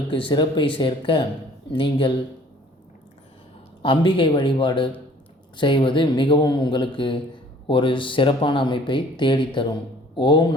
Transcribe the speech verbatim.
சிறப்பை சேர்க்க நீங்கள் அம்பிகை வழிபாடு செய்வது மிகவும் உங்களுக்கு ஒரு சிறப்பான அமைப்பை தேடித்தரும். ஓம்